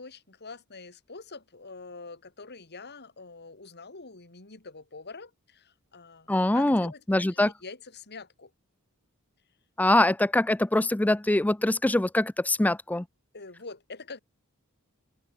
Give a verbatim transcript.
Очень классный способ, э, который я, э, узнала у именитого повара, а, как О, делать даже правильные так? яйца всмятку. А, это как? Это просто когда ты вот расскажи, вот как это всмятку? Э, вот, это как